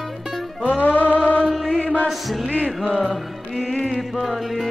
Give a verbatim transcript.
Όλοι μας λίγο η πόλη.